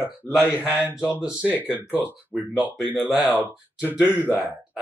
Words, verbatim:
lay hands on the sick. And of course, we've not been allowed to do that.